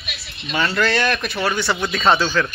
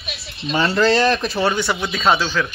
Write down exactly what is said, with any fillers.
मान रहे हो या कुछ और भी सबूत दिखा दो फिर?